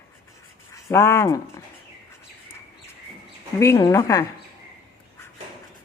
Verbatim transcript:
ล่างวิ่งเนาะค่ะ